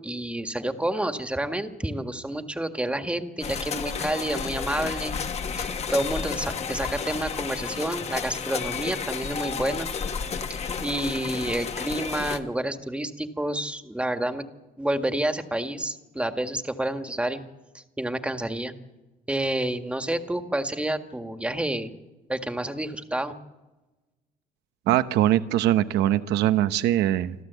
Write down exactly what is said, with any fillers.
y salió cómodo, sinceramente, y me gustó mucho lo que es la gente, ya que es muy cálida, muy amable, todo el mundo te saca tema de conversación, la gastronomía también es muy buena, y el clima, lugares turísticos, la verdad me volvería a ese país las veces que fuera necesario y no me cansaría. Eh, no sé tú, ¿cuál sería tu viaje el que más has disfrutado? Ah, qué bonito suena, qué bonito suena, sí. eh,